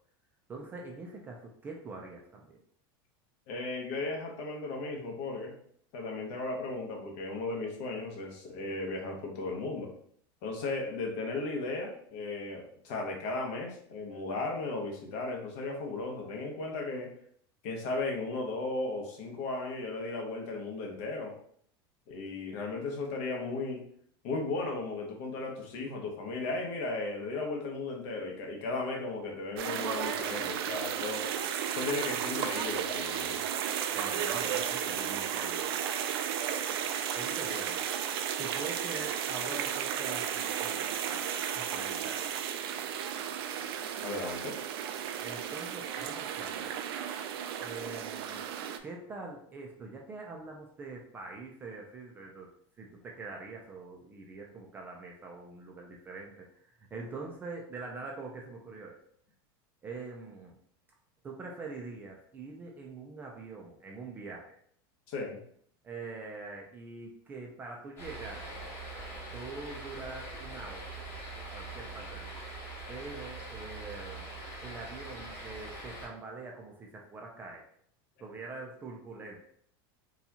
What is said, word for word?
Entonces, en ese caso, ¿qué tú harías también? Eh, yo haría exactamente lo mismo, porque o sea, también te hago la pregunta, porque uno de mis sueños es eh, viajar por todo el mundo. Entonces, de tener la idea, eh, o sea, de cada mes, eh, mudarme o visitar, eso sería fabuloso. Ten en cuenta que, quién sabe, en uno, dos o cinco años yo le di la vuelta al mundo entero. Y realmente eso estaría muy, muy bueno, como que tú contarle a tus hijos, a tu familia, ay, mira, eh, le di la vuelta al mundo entero. Y, ca- y cada mes como que te ven en un lugar diferente. O sea, eso, eso tiene que ser increíble para mí. Wow, la verdad que sería muy fabuloso. Entonces, bueno, supone que ahora me toca a mí preguntar, a preguntarte. Adelante. Entonces, vamos a ver. Em, ¿qué tal esto? Ya que hablamos de países, así, de lo- si tú te quedarías o irías como cada mes a un lugar diferente. Entonces, de la nada como que se me ocurrió esto. Em, ¿tú preferirías ir en un avión, en un viaje, Sí. eh, y que para tú llegar, tú duras una hora a cualquier parte del mundo, pero eh, el avión eh, se tambalea como si se fuera a caer, tuviera turbulencia?